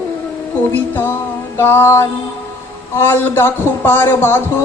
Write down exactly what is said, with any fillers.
কবিতা, গান, আলগা খোপার বাঁধন।